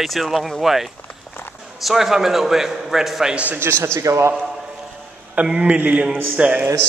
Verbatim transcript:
along the way. Sorry if I'm a little bit red-faced, I just had to go up a million stairs.